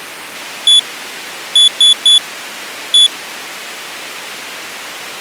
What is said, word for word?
(no speech)